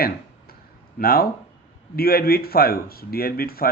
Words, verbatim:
ten. Now divide with five. So divide with five.